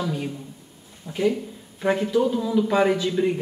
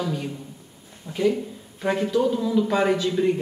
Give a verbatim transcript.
amigo, ok? Para que todo mundo pare de brigar.